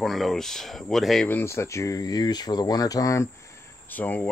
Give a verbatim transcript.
one of those Woodhavens that you use for the winter time. So